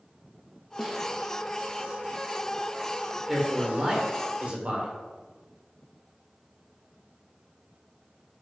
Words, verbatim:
Therefore, life is a body.